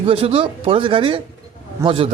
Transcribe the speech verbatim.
শুধু পড়েছে গাড়ি মজুদ